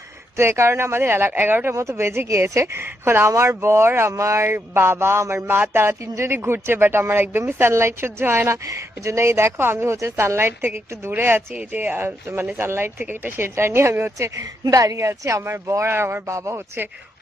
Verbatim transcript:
তো এই কারণে আমাদের এগারোটার মতো বেজে গিয়েছে। এখন আমার বর, আমার বাবা, আমার মা তারা তিনজনই ঘুরছে, বাট আমার একদমই সানলাইট সহ্য হয় না। এই জন্য এই দেখো আমি হচ্ছে সানলাইট থেকে একটু দূরে আছি, এই যে মানে সানলাইট থেকে একটা শেল্টার নিয়ে আমি হচ্ছে দাঁড়িয়ে আছি। আমার বর আর আমার বাবা হচ্ছে